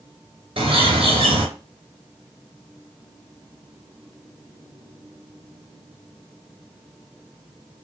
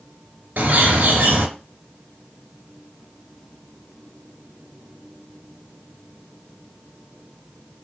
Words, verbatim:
(no speech)